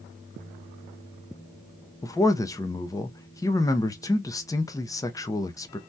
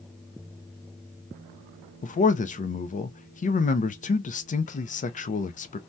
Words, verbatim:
Before this removal, he remembers two distinctly sexual exp-